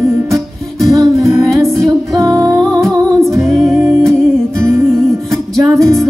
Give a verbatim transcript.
Come and rest your bones with me, driving slow.